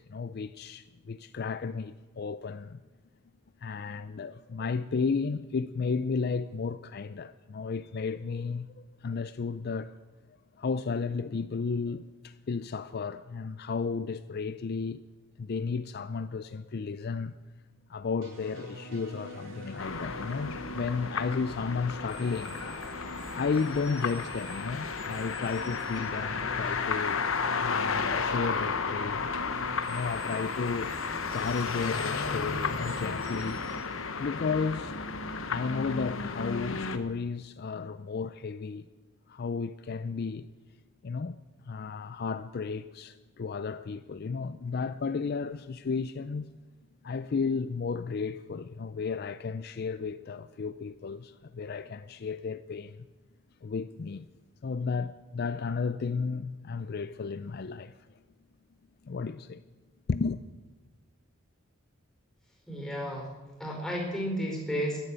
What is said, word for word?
you know, which which cracked me open. And my pain, it made me like more kinder, you know, it made me understood that how silently people will suffer and how desperately they need someone to simply listen about their issues or something like that, you know. When I see someone struggling, I don't judge them, you know. I try to feel them, try to uh, share their pain, you know, I try to carry their story, you know, gently, because I know that how stories are more heavy, how it can be, you know, uh, heartbreaks to other people. You know, that particular situations, I feel more grateful. You know, where I can share with a few peoples, where I can share their pain with me. So that that another thing I'm grateful in my life. What do you say? Yeah, uh, I think this space